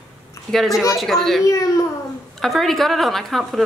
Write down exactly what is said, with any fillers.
You gotta do what you gotta do. Your mom. I've already got it on. I can't put it